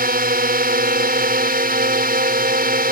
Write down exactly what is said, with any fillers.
(no speech)